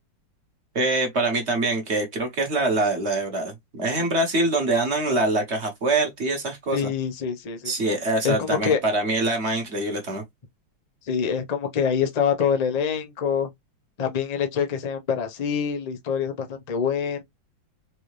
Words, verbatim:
Eh, para mí también, que creo que es la, la, la de Brasil. Es en Brasil donde andan la, la caja fuerte y esas cosas. Sí, sí, sí, sí. Sí, Es esa como también que, para mí es la más increíble también. sí, es como que ahí estaba todo el elenco, también el hecho de que sea en Brasil, la historia es bastante buena.